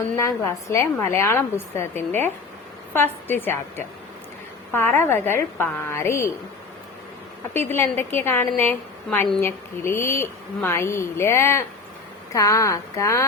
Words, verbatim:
ഒന്നാം ക്ലാസ്സിലെ മലയാളം പുസ്തകത്തിന്റെ ഫസ്റ്റ് ചാപ്റ്റർ പറവകൾ പാറി. അപ്പൊ ഇതിൽ എന്തൊക്കെയാ കാണുന്നേ? മഞ്ഞക്കിളി, മയില്, കാക്ക,